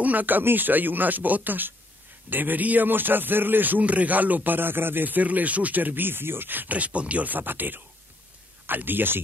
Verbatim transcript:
una camisa y unas botas. Deberíamos hacerles un regalo para agradecerles sus servicios, respondió el zapatero. Al día siguiente